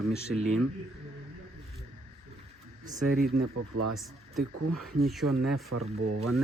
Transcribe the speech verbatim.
Мішелін. Все рідне по пластику, нічого не фарбоване.